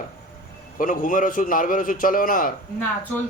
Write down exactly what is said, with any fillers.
কোনো ঘুমের ওষুধ নার্ভের ওষুধ চলেও না? না চলছে।